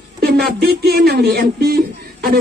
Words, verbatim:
Pinabikin ng D N P